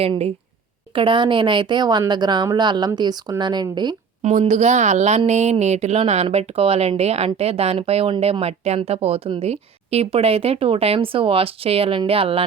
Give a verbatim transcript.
అండి ఇక్కడ నేనైతే వంద గ్రాముల అల్లం తీసుకున్నానండి. ముందుగా అల్లాన్ని నీటిలో నానబెట్టుకోవాలండి. అంటే దానిపై ఉండే మట్టి అంతా పోతుంది. ఇప్పుడైతే టూ టైమ్స్ వాష్ చేయాలండి అల్లాన్ని.